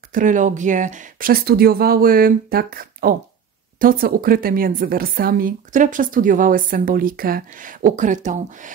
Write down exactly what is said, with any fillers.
trylogię, przestudiowały tak, o, to co ukryte między wersami, które przestudiowały symbolikę ukrytą.